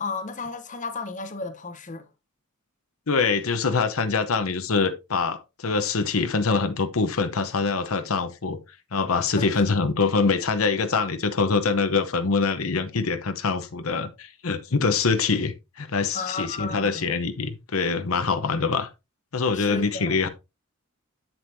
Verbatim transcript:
哦，那参加参加葬礼应该是为了抛尸。对，就是她参加葬礼，就是把这个尸体分成了很多部分，她杀掉了她的丈夫，然后把尸体分成很多份，每参加一个葬礼就偷偷在那个坟墓那里扔一点她丈夫的的尸体，来洗清她的嗯，嫌疑。对，蛮好玩的吧？但是我觉得是的，你挺厉害。